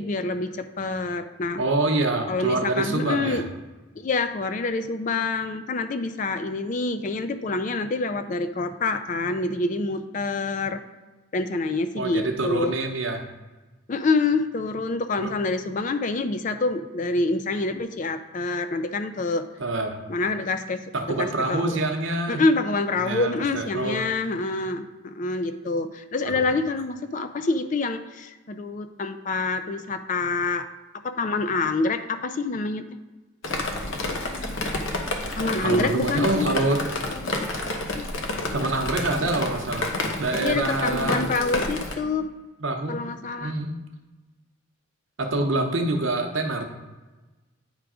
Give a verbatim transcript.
biar lebih cepet. Nah, Oh iya, kalau keluar dari misalkan Subang mhm, ya? iya keluarnya dari Subang, kan nanti bisa ini nih, kayaknya nanti pulangnya nanti lewat dari kota kan gitu, jadi muter, rencananya sih Oh jadi gitu. turunin ya? Mhm, turun tuh kalau misalnya dari Subang kan kayaknya bisa tuh dari misalnya nginepnya Ciater, nanti kan ke Eh, mana dekas kes Tangkuban dekas Perahu ketemu siangnya, mhm, Tangkuban Perahu, ya mhm, first siangnya, travel. heeh heeh, gitu. Terus ada lagi kalau nggak salah tuh apa sih itu yang aduh tempat wisata apa Taman Anggrek apa sih namanya teh? Taman Anggrek Kalau bukan itu sih? kalau Taman Anggrek ada kalau nggak salah. Iya dekat Tangkuban Daerah Perahu situ Perahu, kalau nggak salah. hmm. Atau Glamping juga tenar.